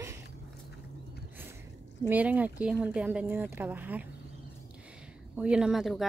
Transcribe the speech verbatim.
Miren, aquí es donde han venido a trabajar. Hoy en la madrugada